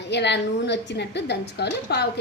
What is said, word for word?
ఇలా నూనె వచ్చినట్టు దంచుకోవాలి. పావు